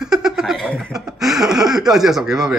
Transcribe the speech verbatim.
係，因為只係十幾蚊俾